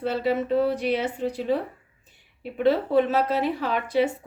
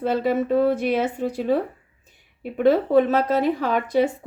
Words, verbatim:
Welcome to జియాస్ రుచులు. ఇప్పుడు pool makhani hot చేసు